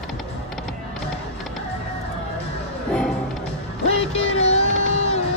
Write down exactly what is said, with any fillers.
Wake it up!